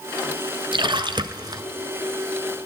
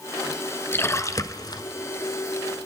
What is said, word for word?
(no speech)